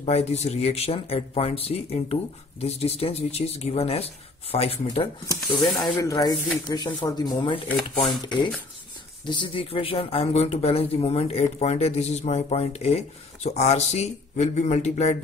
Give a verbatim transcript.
by this reaction at point C into this distance which is given as five meter. So when I will write the equation for the moment at point A, this is the equation. I am going to balance the moment at point A. This is my point A. So R C will be multiplied